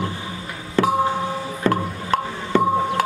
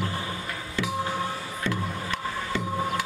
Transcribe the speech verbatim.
(no speech)